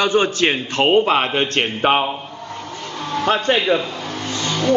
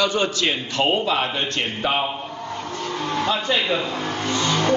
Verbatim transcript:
叫做剪头发的剪刀，它这个。